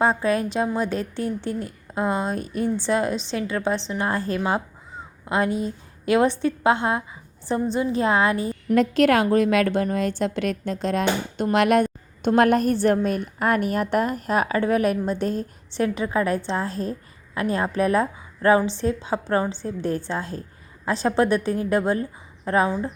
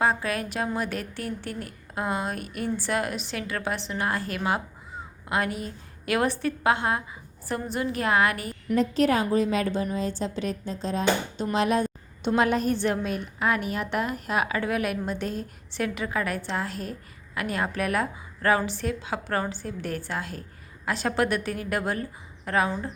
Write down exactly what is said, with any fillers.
पाकळ्यांच्या मध्ये तीन तीन इंच सेंटरपासून आहे माप. आणि व्यवस्थित पहा, समजून घ्या आणि नक्की रांगोळी मॅट बनवायचा प्रयत्न करा, तुम्हाला तुम्हालाही जमेल. आणि आता ह्या आडव्या लाईनमध्ये सेंटर काढायचं आहे आणि आपल्याला round shape half round shape द्यायचा आहे. अशा पद्धतीने डबल राऊंड